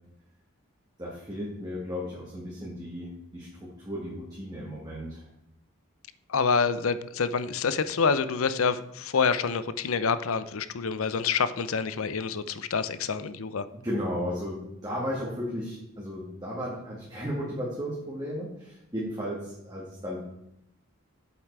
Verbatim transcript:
da fehlt mir, glaube ich, auch so 'n bisschen die die Struktur, die Routine im Moment. Aber seit seit wann ist das jetzt so? Also, du wirst ja v vorher schon 'ne Routine gehabt haben fürs Studium, weil sonst schafft man's ja nicht mal eben so zum Staatsexamen in Jura. Genau, also, da war ich auch wirklich also, da war hatte ich keine Motivationsprobleme. Jedenfalls, als es dann